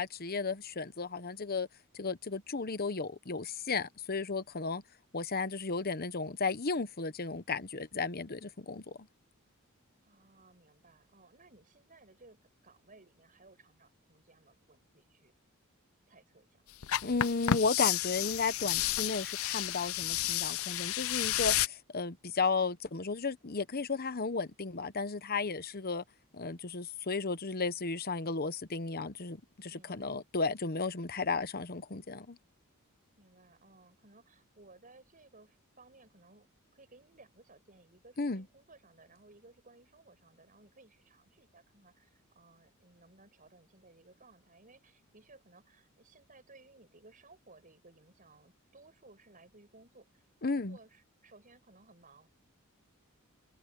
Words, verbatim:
职业的选择，好像这个这个这个助力都有有限，所以说可能我现在就是有点那种在应付的这种感觉，在面对这份工作。啊，明白。哦，那你现在的这个岗位里面还有成长空间吗？如果你自己去猜测一下。嗯，我感觉应该短期内是看不到什么成长空间，就是一个呃比较怎么说，就是也可以说它很稳定吧，但是它也是个呃，就是所以说就是类似于像一个螺丝钉一样，就是就是可嗯。能对就没有什么太大的上升空间了。明白，嗯，可能我在这个方面可能可以给你两个小建议，一个是关于嗯工作上的，然后一个是关于生活上的，然后你可以去尝试一下，看看，呃，你能不能调整你现在的一个状态，因为的确可能现在对于你的一个生活的一个影响，多数是来自于工作，工嗯作是首先可能很忙，